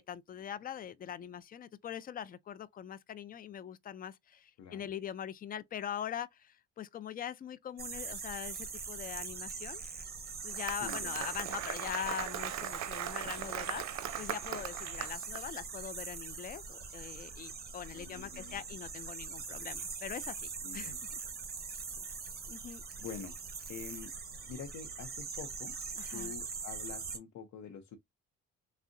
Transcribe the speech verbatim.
tanto de habla de de la animación, entonces, por eso las recuerdo con más cariño y me gustan más en el Claro. idioma original, pero ahora, pues, como ya es muy común, eh, o sea, ese tipo de animación, pues ya, bueno, ha avanzado, pero ya no es como que una gran novedad, pues ya puedo decir, mira, las nuevas las puedo ver en inglés, o, eh, y o en el idioma que sea y no tengo ningún problema, pero es así. Ujú. Ujú. Bueno, em, mira que hace poco tú Ajá. hablaste un poco de los